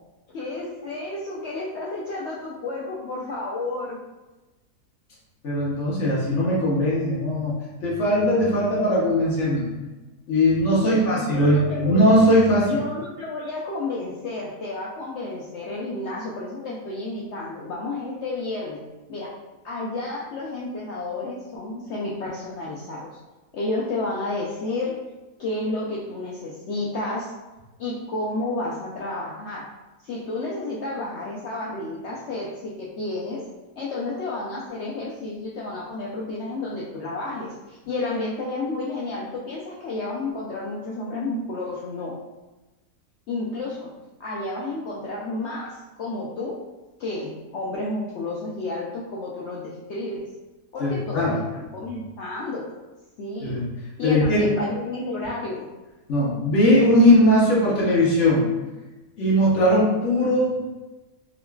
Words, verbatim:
¿Qué es eso? ¿Qué le estás echando a tu cuerpo, por favor? Pero entonces así no me convence, no, no. Te falta, te falta para convencerme. Y no soy fácil, Yo no ¿oíste? te voy, No soy fácil. yo no te voy a convencer, te va a convencer el gimnasio, por eso te estoy invitando. Vamos este viernes. Mira, allá los entrenadores son semipersonalizados. Ellos te van a decir qué es lo que tú necesitas y cómo vas a trabajar. Si tú necesitas bajar esa barriguita sexy que tienes, entonces te van a hacer ejercicio y te van a poner rutinas en donde tú la bajes. Y el ambiente es muy genial. ¿Tú piensas que allá vas a encontrar muchos hombres musculosos? No. Incluso allá vas a encontrar más como tú que hombres musculosos y altos como tú los describes. De Porque todos verdad. están comenzando. Sí. Eh, Y Pero es además que, siempre tienen horario. no, vi un gimnasio por televisión y mostraron puro